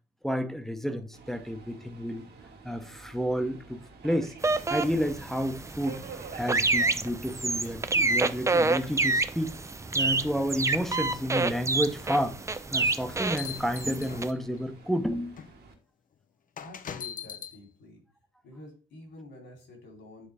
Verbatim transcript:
quiet reassurance that everything will uh, fall to place. I realize how food has this beautiful layered, layered ability to speak uh, to our emotions in a language far uh, softer and kinder than words ever could. I believe that deeply because even when I sit alone